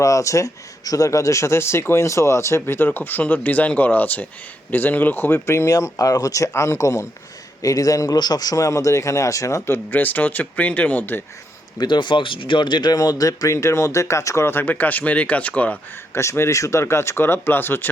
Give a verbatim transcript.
আছে, সুতার কাজের সাথে সিকোয়েন্সও আছে, ভিতরে খুব সুন্দর ডিজাইন করা আছে। ডিজাইনগুলো খুবই প্রিমিয়াম আর হচ্ছে আনকমন। এই ডিজাইনগুলো সবসময় আমাদের এখানে আসে না। তো ড্রেসটা হচ্ছে প্রিন্টের মধ্যে, ভিতরে ফক্স জর্জেটের মধ্যে প্রিন্টের মধ্যে কাজ করা থাকবে, কাশ্মীরি কাজ করা, কাশ্মীরি সুতার কাজ করা, প্লাস হচ্ছে